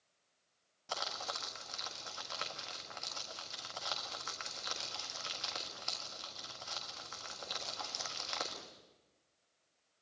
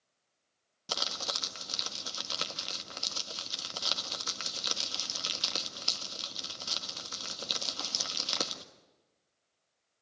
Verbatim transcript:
(no speech)